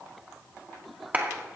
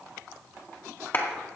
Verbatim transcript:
(no speech)